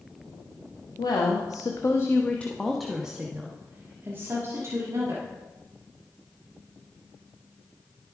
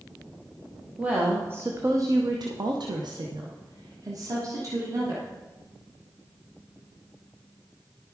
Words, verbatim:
Well, suppose you were to alter a signal and substitute another.